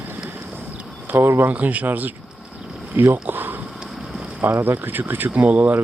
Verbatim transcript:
Powerbank'ın şarjı yok. Arada küçük küçük molalar